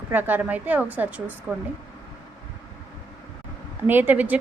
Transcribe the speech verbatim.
ప్రకారం అయితే ఒకసారి చూసుకోండి. నేత విద్య